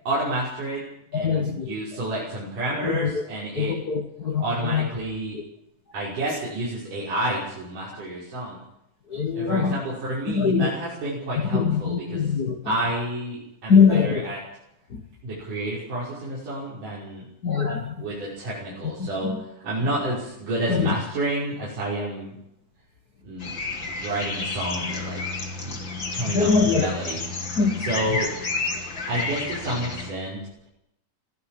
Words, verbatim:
auto-master it, and you select some parameters, and it automatically, I guess it uses A I to master your song. And for example, for me, that has been quite helpful because I am better at the creative process in a song than with the technical. So I'm not as good as mastering as I am mm, writing a song or like coming up with a melody. So I guess to some extent,